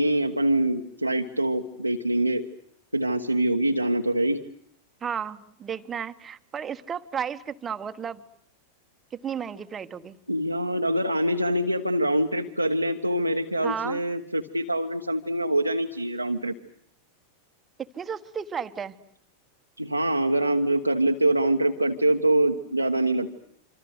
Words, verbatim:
अपन flight तो देख लेंगे, तो जहाँ से भी होगी जाना तो है ही। हाँ देखना है, पर इसका प्राइस कितना होगा, मतलब कितनी महंगी फ्लाइट होगी? यार अगर आने जाने की अपन राउंड ट्रिप कर लें तो मेरे ख्याल हाँ से फिफ्टी थाउजेंड समथिंग में हो जानी चाहिए राउंड ट्रिप। इतनी सस्ती फ्लाइट है? हाँ अगर आप कर लेते हो राउंड ट्रिप करते हो तो ज्यादा नहीं लगता।